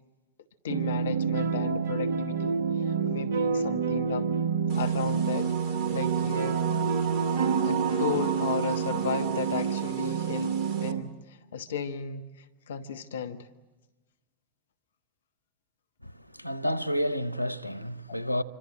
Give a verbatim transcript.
team management and productivity, maybe something up around that, like a, a tool or a survive that actually help them uh, staying consistent. And that's really interesting because